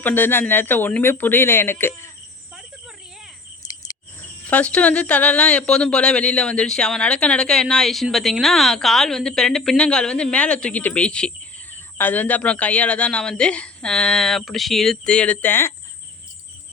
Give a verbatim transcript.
பண்ணுறதுன்னு அந்த நேரத்தில் ஒன்றுமே புரியல எனக்கு. ஃபஸ்ட்டு வந்து தலைலாம் எப்போதும் போல் வெளியில் வந்துடுச்சு. அவன் நடக்க நடக்க என்ன ஆயிடுச்சுன்னு பார்த்தீங்கன்னா, கால் வந்து பிறண்டு பின்னங்கால் வந்து மேலே தூக்கிட்டு போயிடுச்சு. அது வந்து அப்புறம் கையால் தான் நான் வந்து பிடிச்சி இழுத்து எடுத்தேன்.